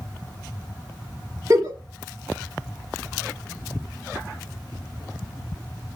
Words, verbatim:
(no speech)